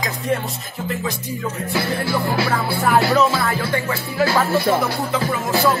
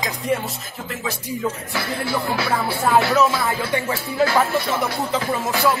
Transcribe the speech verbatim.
Hacemos, yo tengo estilo, si quieren lo compramos, hay broma, yo tengo estilo y parto todo puto cromosoma.